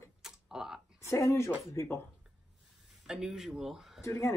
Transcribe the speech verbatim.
A lot. Say unusual for the people. Unusual. Do it again.